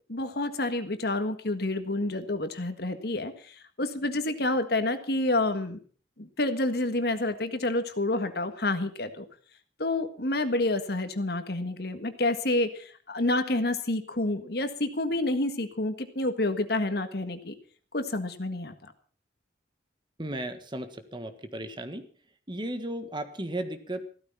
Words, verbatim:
बहुत सारे विचारों की उधेड़-बुन जद्दोजहद रहती है। उस वज़ह से क्या होता है ना कि अम, फिर जल्दी-जल्दी में ऐसा लगता है कि चलो छोड़ो हटाओ, हाँ ही कह दो। तो मैं बड़ी असहज हूँ ना कहने के लिए। मैं कैसे अ, ना कहना सीखूँ या सीखूँ भी नहीं सीखूँ? कितनी उपयोगिता है ना कहने की? कुछ समझ में नहीं आता। मैं समझ सकता हूँ आपकी परेशानी। ये जो आपकी है दिक्कत,